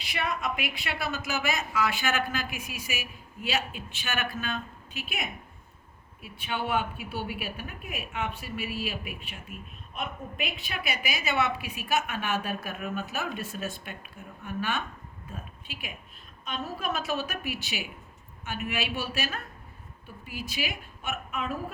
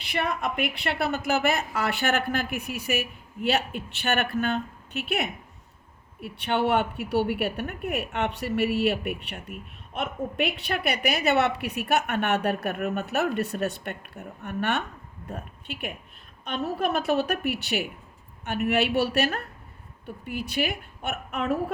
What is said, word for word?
अपेक्षा, अपेक्षा का मतलब है आशा रखना किसी से या इच्छा रखना, ठीक है। इच्छा हो आपकी तो भी कहते हैं ना कि आपसे मेरी ये अपेक्षा थी। और उपेक्षा कहते हैं जब आप किसी का अनादर कर रहे हो, मतलब डिसरेस्पेक्ट करो, अनादर, ठीक है। अनु का मतलब होता है पीछे, अनुयायी बोलते हैं ना, तो पीछे। और अणु